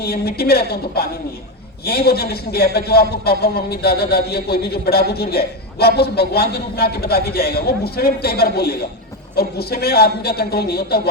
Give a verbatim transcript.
ये मिट्टी में रहता हूँ तो पानी नहीं है। यही वो जनरेशन गैप है जो आपको पापा मम्मी दादा दादी या कोई भी जो बड़ा बुजुर्ग है वो आपको भगवान के रूप में आके बता के जाएगा। वो गुस्से में कई बार बोलेगा और गुस्से में आदमी का कंट्रोल नहीं होता।